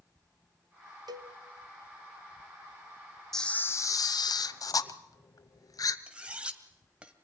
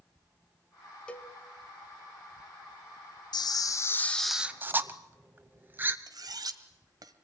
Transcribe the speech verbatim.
(no speech)